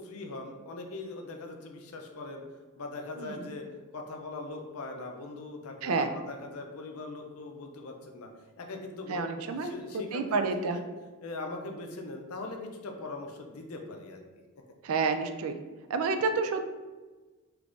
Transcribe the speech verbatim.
Free হন, অনেকেই দেখা যাচ্ছে বিশ্বাস করেন বা দেখা যায় হুম। যে কথা বলার লোক পায় না, বন্ধু থাকে না হ্যাঁ। বা দেখা যায় পরিবারের লোককেও বলতে পারছেন না, একাকিত্ব হ্যাঁ, বোধ অনেক করছেন। সময় সে সেখান হতেই থেকে পারে এটা। যদি এ আমাকে বেছে নেন তাহলে কিছুটা পরামর্শ দিতে পারি আরকি। হ্যাঁ, নিশ্চয়ই। এবং এটা তো সত